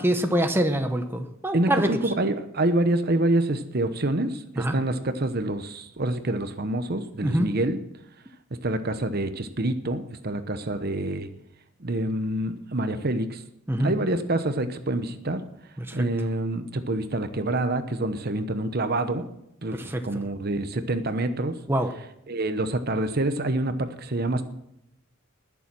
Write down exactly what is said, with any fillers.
¿Qué se puede hacer en Acapulco? En Acapulco hay, hay varias, hay varias este, opciones. Ajá. Están las casas de los, ahora sí que de los famosos, de Luis uh-huh. Miguel. Está la casa de Chespirito, está la casa de, de um, María Félix. Uh-huh. Hay varias casas ahí que se pueden visitar. Eh, se puede visitar la Quebrada, que es donde se avientan un clavado, pues, como de setenta metros. Wow. Eh, los atardeceres, hay una parte que se llama